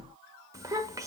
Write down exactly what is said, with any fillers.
Puppy.